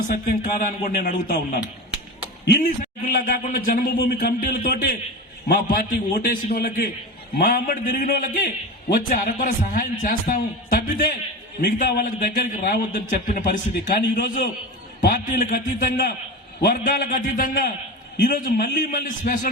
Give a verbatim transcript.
సత్యం కాదా అని కూడా నేను అడుగుతా ఉన్నాను. ఇన్ని సైకిల్లా కాకుండా జన్మభూమి కమిటీలతోటి మా పార్టీకి ఓటేసిన వాళ్ళకి, మా అమ్మడి తిరిగిన వాళ్ళకి వచ్చి అరకొర సహాయం చేస్తాము తప్పితే మిగతా వాళ్ళకి దగ్గరికి రావద్దని చెప్పిన పరిస్థితి. కానీ ఈరోజు పార్టీలకు అతీతంగా, వర్గాలకు అతీతంగా ఈరోజు మళ్ళీ మళ్ళీ స్పెషల్